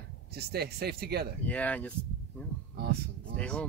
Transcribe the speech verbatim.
Just stay safe together. Yeah, just you know, awesome. Stay awesome. home.